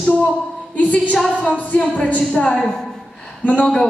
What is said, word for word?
что и сейчас вам всем прочитаю много